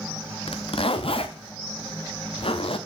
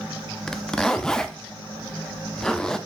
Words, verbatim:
(no speech)